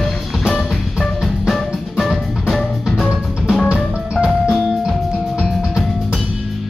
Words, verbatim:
(no speech)